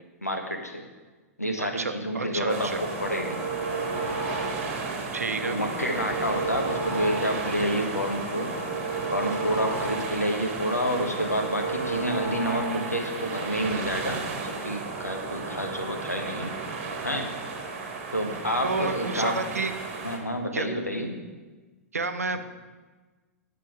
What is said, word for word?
Market से। ये सारी अच्छा चीज़ों को अच्छा जोड़ना अच्छा पड़ेगा। ठीक है। मक्के का आटा होता है उसको जब ले आइए कॉर्न को, और थोड़ा खरीद के लाइए थोड़ा, और उसके बाद बाकी चीज़ें हल्दी नमक मिल जाए इसको घर में ही मिल जाएगा, खास जरूरत है नहीं है। तो आप हाँ बताइए बताइए क्या मैं